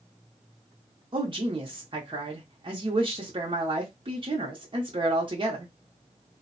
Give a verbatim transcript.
"Oh, genius," I cried, "as you wish to spare my life, be generous, and spare it altogether."